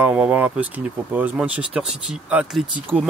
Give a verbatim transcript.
On va voir un peu ce qu'il nous propose. Manchester City, Atlético